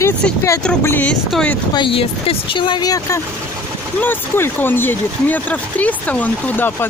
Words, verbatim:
тридцать пять рублей стоит поездка с человека. Ну, сколько он едет? Метров триста вон туда под